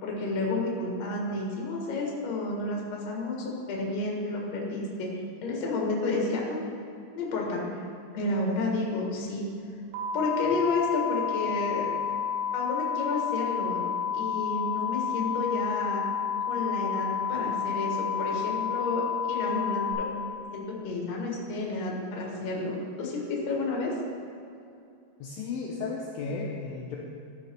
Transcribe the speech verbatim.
porque luego me contaban de: "Hicimos esto, nos las pasamos superbién, te lo perdiste". En ese momento decía: "Mm, no importa", pero ahora digo: "Sí". ¿Por qué digo esto? Porque ahora quiero hacerlo y no me siento ya con la edad para hacer eso. Por ejemplo, ir a un antro. Siento que ya no estoy en edad para hacerlo. ¿Tú sí fuiste alguna vez? Sí, ¿sabes qué? Eh, yo